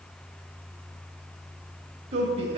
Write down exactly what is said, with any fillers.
Tupi